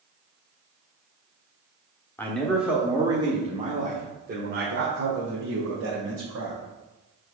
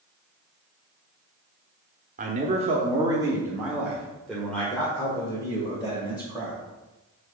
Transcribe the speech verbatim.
I never felt more relieved in my life than when I got out of the view of that immense crowd.